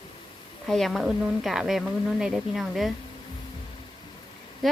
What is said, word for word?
ใครอยากมาอุดหนุนกะแวะมาอุดหนุนได้เด้อพี่น้องเด้อ